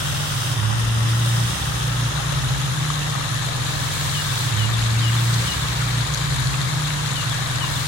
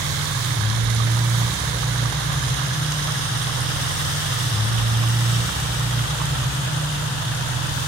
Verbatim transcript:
(no speech)